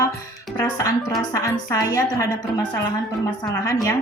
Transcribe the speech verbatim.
perasaan-perasaan saya terhadap permasalahan-permasalahan yang